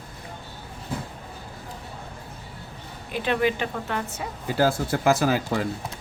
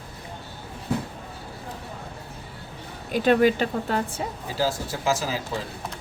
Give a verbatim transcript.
এটার ওয়েটটা কত আছে? এটা আছে হচ্ছে পাঁচ আনা এক পয়েন্ট।